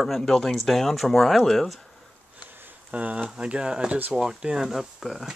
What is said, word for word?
Apartment buildings down from where I live. Uh, I got. I just walked in up uh,